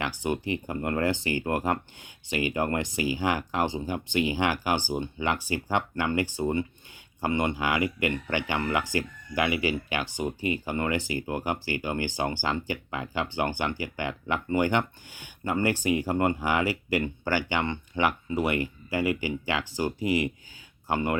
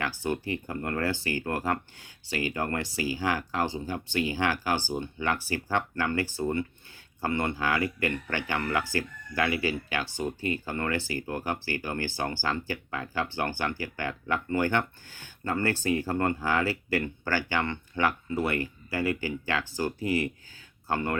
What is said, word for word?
จากสูตรที่คำนวณไว้แล้วสี่ตัวครับสี่ดอกไม้สี่ห้าเก้าศูนย์ครับสี่ห้าเก้าศูนย์หลักสิบครับนำเลขศูนย์คำนวณหาเลขเด่นประจำหลักสิบได้เลขเด่นจากสูตรที่คำนวณไว้สี่ตัวครับสี่ตัวมีสองสามเจ็ดแปดครับสองสามเจ็ดแปดหลักหน่วยครับนำเลขสี่คำนวณหาเลขเด่นประจำหลักหน่วยได้เลขเด่นจากสูตรที่คำนวณ